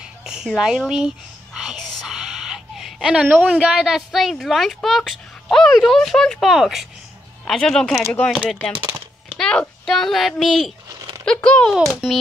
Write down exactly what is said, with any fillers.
slightly outside. And the annoying guy that says lunchbox. Oh, those lunchbox. I just don't care. You're going to get them. Now, don't let me. Let go. Me.